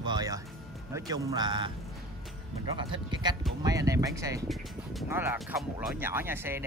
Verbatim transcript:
vời rồi. Nói chung là mình rất là thích cái cách của mấy anh em bán xe. Nó là không một lỗi nhỏ nha, xe